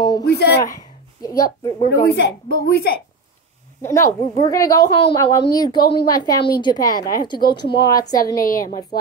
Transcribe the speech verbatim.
Reset. Right. Yep, we're, we're no, going reset. Home. But reset. No, no we're, we're gonna go home. I, I need to go meet my family in Japan. I have to go tomorrow at seven A M My flight.